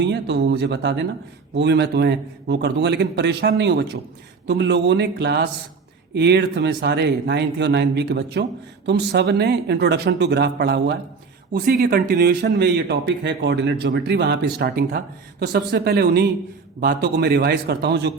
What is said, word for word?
है तो वो मुझे बता देना, वो भी मैं तुम्हें वो कर दूंगा। लेकिन परेशान नहीं हो बच्चों, तुम लोगों ने क्लास एट्थ में सारे नाइन्थ और नाइन्थ बी के बच्चों तुम सब ने इंट्रोडक्शन टू ग्राफ पढ़ा हुआ है, उसी के कंटिन्यूएशन में ये टॉपिक है कोऑर्डिनेट ज्योमेट्री, वहाँ पे स्टार्टिंग था। तो सबसे पहले उन्हीं बातों को मैं रिवाइज करता हूँ जो